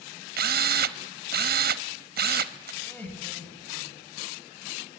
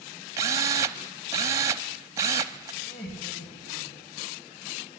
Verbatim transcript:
(no speech)